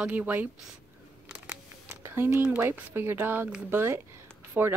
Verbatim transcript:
Doggy wipes. Cleaning wipes for your dog's butt. four